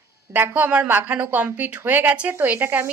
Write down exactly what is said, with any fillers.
দেখো আমার মাখানো কমপ্লিট হয়ে গেছে। তো এটাকে আমি